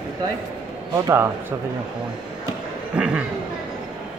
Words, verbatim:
Tutaj? O tak, przewyniosłem.